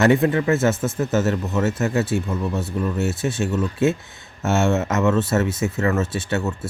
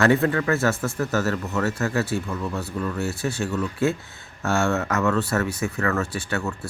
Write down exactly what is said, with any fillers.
Hanif enterprise আস্তে আস্তে তাদের ভরে থাকা যে ভলভো বাসগুলো রয়েছে সেগুলোকে আবারও সার্ভিসে ফেরানোর চেষ্টা করতেছে।